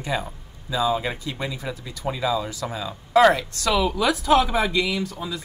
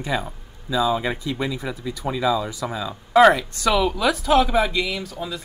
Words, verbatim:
account. No, I gotta keep waiting for that to be twenty dollars somehow. Alright, so let's talk about games on this